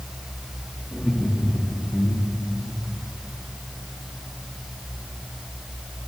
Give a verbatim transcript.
(no speech)